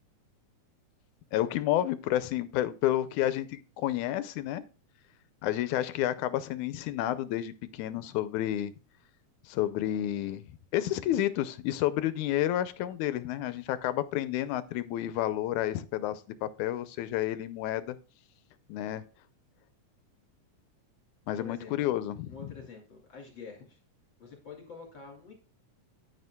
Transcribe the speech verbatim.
É o que move, por assim, pelo, pelo que a gente conhece, né? A gente acha que acaba sendo ensinado desde pequeno sobre, sobre esses quesitos. E sobre o dinheiro, acho que é um deles, né? A gente acaba aprendendo a atribuir valor a esse pedaço de papel, ou seja ele em moeda, né? Mas é Por muito exemplo, curioso. um outro exemplo, as guerras. Você pode colocar um